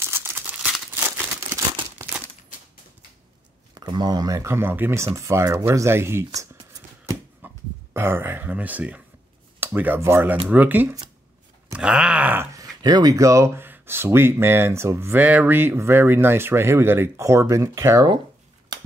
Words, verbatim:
Come on, man. Come on. Give me some fire. Where's that heat? All right. Let me see. We got Varland rookie. Ah, here we go. Sweet, man. So very, very nice right here. We got a Corbin Carroll.